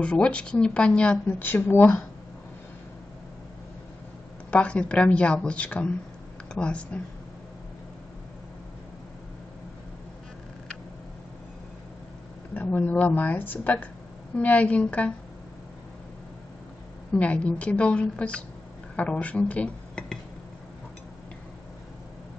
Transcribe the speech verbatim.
кружочки непонятно чего. Пахнет прям яблочком. Классно. Довольно ломается так мягенько. Мягенький должен быть. Хорошенький.